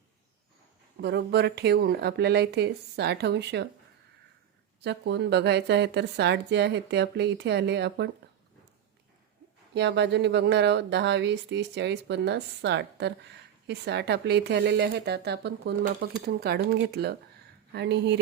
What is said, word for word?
बरोबर ठेवून आपल्याला इथे साठ अंशचा कोन बघायचा आहे। तर साठ जे आहे ते आपले इथे आले। आपण या बाजूने बघणार आहोत दहा वीस तीस चाळीस पन्नास साठ। तर हे साठ आपले इथे आलेले आहेत। आता आपण कोनमापक इथून काढून घेतलं आणि ही